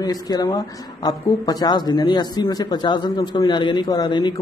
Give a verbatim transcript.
इसके अलावा आपको पचास दिन यानी अस्सी में से पचास दिन कम से कम इनऑर्गेनिक और ऑर्गेनिक